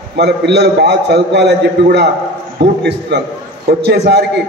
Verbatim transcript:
మన పిల్లలు బాగా చదువుకోవాలని చెప్పి కూడా బూట్లు ఇస్తున్నాం. వచ్చేసరికి